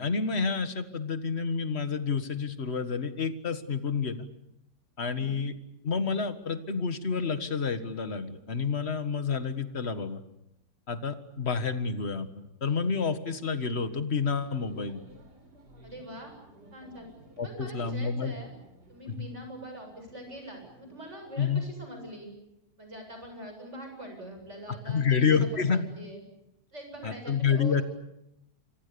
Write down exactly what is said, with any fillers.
आणि मग ह्या अशा पद्धतीने मी माझ्या दिवसाची सुरुवात झाली. एक तास निघून गेला आणि मग मला प्रत्येक गोष्टीवर लक्ष जायला लागलं आणि मला मग झालं, की चला बाबा, आता बाहेर निघूया आपण. तर मग मी ऑफिसला गेलो होतो बिना मोबाईल. अरे वाह! छान, छान. मग मला ऑफिसला विचारायचं मोबाईल आहे, तुम्ही हं, बिना मोबाईल ऑफिसला गेलात, मग तुम्हाला वेळ हं. कशी समजली? म्हणजे आता आपण घरातून बाहेर पडलोय, आपल्याला आता आता घडी एक होती ना. सवय लागली आहे. स्वयंपाक आता करायचा आहे, तर घडी तो